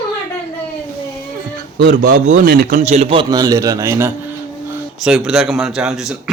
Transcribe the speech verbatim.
ఊరు బాబు నేను ఇక్కడ నుంచి వెళ్ళిపోతున్నాను లేరా నాయన. సో ఇప్పుడు దాకా మన ఛానల్ చూసిన